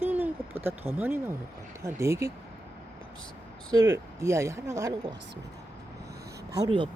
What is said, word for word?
뜨는 것보다 더 많이 나오는 것 같아요. 한 네 개 몫을 이 아이 하나가 하는 것 같습니다. 바로 옆